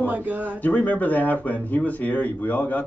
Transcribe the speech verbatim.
Oh my God. Do you remember that when he was here? We all got